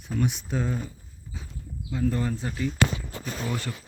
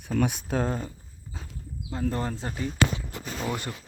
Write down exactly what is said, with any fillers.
समस्त बांधवांसाठी ते पाहू शकतो.